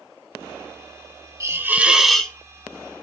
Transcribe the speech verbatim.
(no speech)